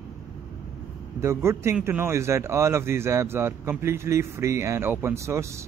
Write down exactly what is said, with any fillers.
The good thing to know is that all of these apps are completely free and open source.